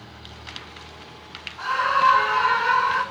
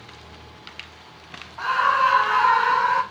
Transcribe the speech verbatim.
(no speech)